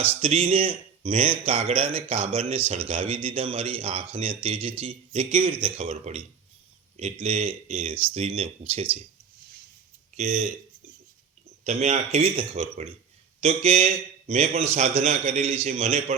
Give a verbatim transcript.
સ્ત્રીને મેં કાગડાને કાબરને સળગાવી દીધા મારી આંખને તેજથી એ કેવી રીતે ખબર પડી? એટલે એ સ્ત્રીને પૂછે છે કે તમે આ કેવી રીતે ખબર પડી? તો કે મેં પણ સાધના કરેલી છે, મને પણ